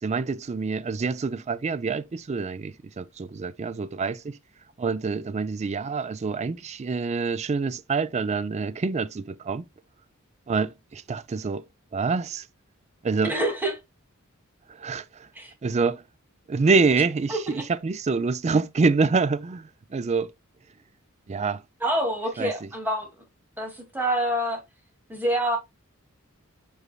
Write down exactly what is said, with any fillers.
Sie meinte zu mir also, sie hat so gefragt: „Ja, wie alt bist du denn eigentlich?“ Ich habe so gesagt: „Ja, so dreißig.“ Und, äh, da meinte sie: „Ja, also, eigentlich, äh, schönes Alter, dann, äh, Kinder zu bekommen.“ Und ich dachte so: „Was?“ Also also, ne, ich ich habe nicht so Lust auf Kinder. Also, ja, Oh, ich okay. weiß nicht. Und warum das ist da sehr